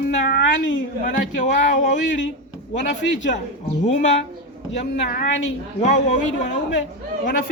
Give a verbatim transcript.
Yamnaani manake wao wawili wanaficha, huma yamnaani wao wawili wanaume wanaficha.